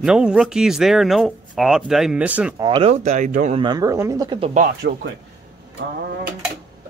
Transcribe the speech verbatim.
No rookies there. No. Uh, did I miss an auto that I don't remember? Let me look at the box real quick. Um,